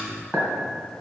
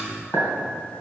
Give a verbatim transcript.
(no speech)